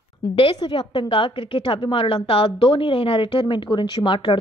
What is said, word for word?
దేశవ్యాప్తంగా cricket అభిమానులంతా Dhoni Raina retirement గురించి మాట్లాడుతున్నారు.